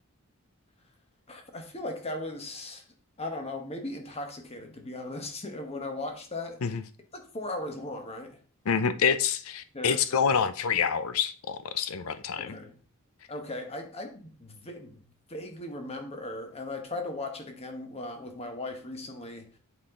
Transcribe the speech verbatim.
I feel like I was, I don't know, maybe intoxicated to be honest when I watched that. Mhm. It's like four hours long, right? Mhm. It's Yeah. it's going on three hours almost in runtime. Okay. Okay. I, I va- vaguely remember, and I tried to watch it again uh, with my wife recently.